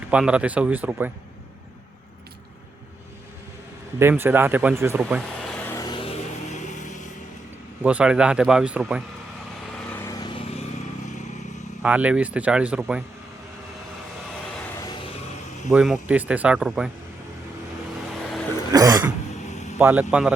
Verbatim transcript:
पंधरा ते सव्वीस रुपये, डेमसे दहा ते पंचवीस रुपये, घोसाळी दहा ते बावीस रुपये, आले वीस ते चाळीस रुपये, भुईमुग तीस ते साठ रुपये, पालक पंधरा